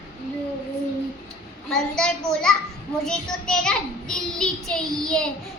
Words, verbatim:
बंदर बोला मुझे तो तेरा दिल्ली चाहिए।